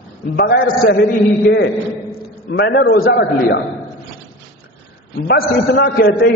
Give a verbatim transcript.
बगैर सहरी ही के मैंने रोजा रख लिया। बस इतना कहते ही